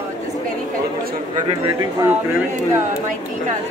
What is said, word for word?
Just very helpful. So I've been waiting for you, craving for you. My team as